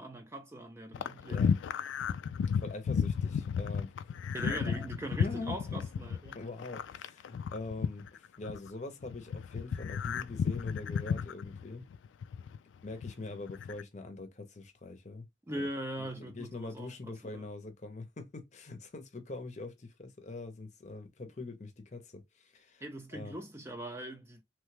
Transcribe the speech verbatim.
an der Katze an der dran. Ja. Voll eifersüchtig. Äh, ja, die, die können richtig ja. ausrasten, Alter. Wow. Ähm, ja, also sowas habe ich auf jeden Fall noch nie gesehen oder gehört irgendwie. Merke ich mir aber, bevor ich eine andere Katze streiche. Ja, ja, ich würde Gehe ich nochmal duschen, bevor ich nach Hause komme. Sonst bekomme ich auf die Fresse. Äh, sonst äh, verprügelt mich die Katze. Hey, das klingt äh, lustig, aber die